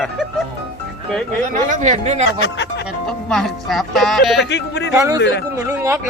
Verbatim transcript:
ตอนนั้นเราเห็นด้วยนะมันต้องมาสามตาแต่ที่กูไม่ได้ดูเลยกูเหมือนลุงงอกเลย